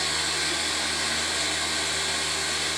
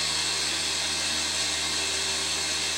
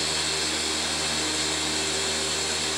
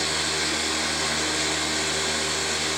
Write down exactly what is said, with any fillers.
(no speech)